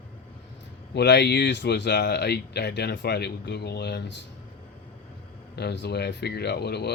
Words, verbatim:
What I used was uh, I identified it with Google Lens. That was the way I figured out what it was.